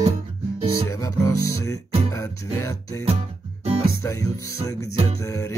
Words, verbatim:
Все вопросы и ответы остаются где-то